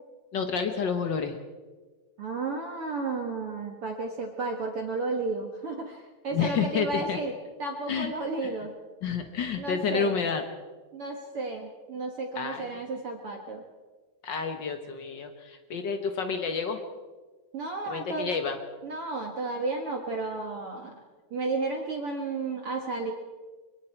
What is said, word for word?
Neutraliza los olores. Ah, para que sepáis, porque no lo he olido. Eso es lo que te iba a decir. Tampoco lo he olido. No De tener sé, humedad. no sé, no sé cómo Ay, serán esos zapatos. ay, Dios mío. Mira, ¿y tu familia llegó? Que me No, dijiste que ya to- iba. no, todavía no, pero me dijeron que iban a salir.